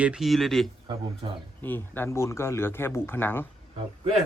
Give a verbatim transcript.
เอ พี เลยดิครับผมใช่นี่ด้านบนก็เหลือแค่บุผนังครับ